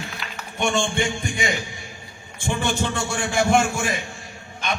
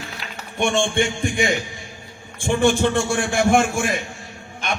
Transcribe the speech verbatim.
কোন ব্যক্তিকে ছোট ছোট করে ব্যবহার করে